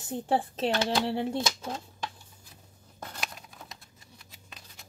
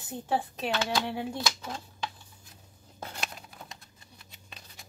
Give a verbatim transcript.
citas que hayan en el disco.